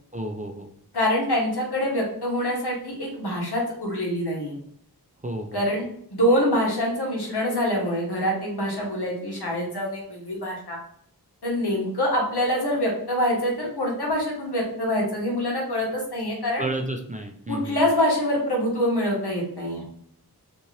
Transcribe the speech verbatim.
हो, हो, हो. कारण त्यांच्याकडे व्यक्त होण्यासाठी एक भाषाच उरलेली नाहीये. हो, हो. कारण दोन भाषांचं मिश्रण झाल्यामुळे घरात एक भाषा बोलायची, शाळेत जाऊन एक वेगळी भाषा. तर नेमकं आपल्याला जर व्यक्त व्हायचंय, तर कोणत्या भाषेतून व्यक्त व्हायचं हे मुलांना कळतच नाहीये. कारण कळतच नाही. हं, हं. कुठल्याच भाषेवर प्रभुत्व मिळवता येत नाहीये.